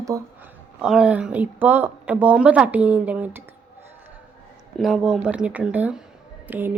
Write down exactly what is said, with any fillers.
ഇപ്പോൾ ഇപ്പോൾ ബോംബ് തട്ടീനി എൻ്റെ വീട്ടിൽ ഞാൻ ബോംബ് എറിഞ്ഞിട്ടുണ്ട്.